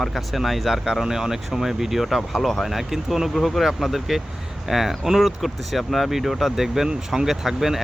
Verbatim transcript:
আমার কাছে নাই, যার কারণে অনেক সময় ভিডিওটা ভালো হয় না। কিন্তু অনুগ্রহ করে আপনাদেরকে অনুরোধ করতেছি, আপনারা ভিডিওটা দেখবেন, সঙ্গে থাকবেন।